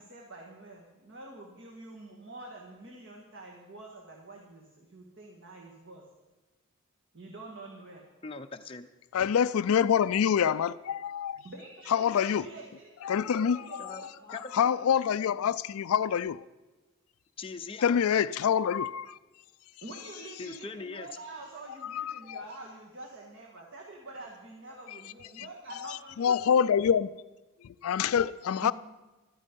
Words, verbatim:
Say by the way, no one will give you more than a million times worse than what you, you think now is worse. You don't know Noel. No, that's it. I left with Noel more than you, Yamal. How old are you? Can you tell me? How old are you? I'm asking you, how old are you? She's tell me your age. How old are you? She's twenty years. How old are you? I'm, I'm, I'm,